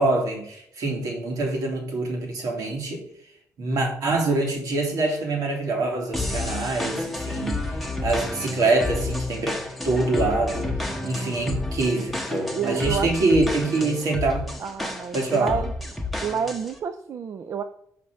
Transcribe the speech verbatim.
Jovem. Sim, tem muita vida noturna, principalmente, mas durante o dia a cidade também é maravilhosa, os canais, enfim, as bicicletas, assim, que tem pra todo lado, enfim, é incrível. Eu, A gente eu tem acho que, tem que sentar. Ah, Pode lá, falar. lá é muito assim. Eu